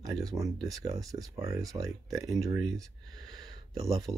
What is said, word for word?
I just wanted to discuss as far as like the injuries, the level